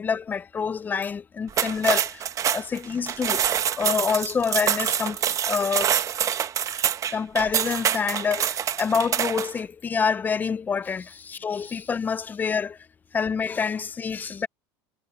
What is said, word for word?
develop metros line in similar uh, cities too. Uh, also awareness com- uh, comparisons and uh, about road safety are very important. So people must wear helmet and seats